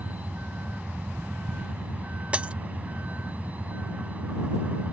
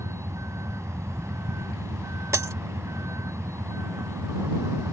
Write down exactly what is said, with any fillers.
(no speech)